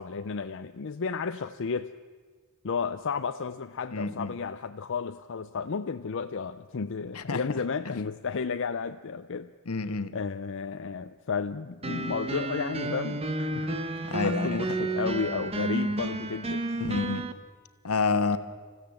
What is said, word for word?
لان انا يعني نسبيا عارف شخصيتي، اللي هو صعب اصلا اظلم حد او صعب اجي على حد خالص خالص خالص. ممكن دلوقتي اه لكن ايام زمان كان مستحيل اجي على حد او كده. آه فالموضوع يعني فاهم مضحك قوي او غريب برضه جدا. آه